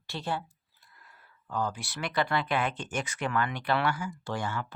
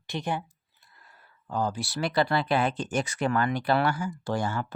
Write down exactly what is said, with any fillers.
ठीक है। अब इसमें करना क्या है कि एक्स के मान निकालना है, तो यहाँ